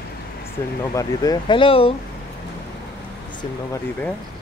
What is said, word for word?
Still nobody there. Hello. Still nobody there.